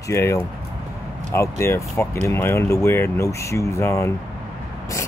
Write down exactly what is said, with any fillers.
jail, out there fucking in my underwear, no shoes on.